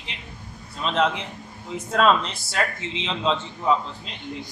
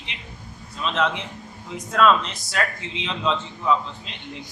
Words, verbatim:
ठीक है, समझ आ गया। तो इस तरह हमने सेट थ्योरी और लॉजिक को आपस में लिंक